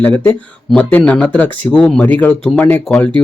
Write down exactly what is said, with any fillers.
ಆಗುತ್ತೆ. ಮತ್ತೆ ನನ್ನ ಹತ್ರ ಸಿಗುವ ಮರಿಗಳು ತುಂಬಾನೇ ಕ್ವಾಲಿಟಿ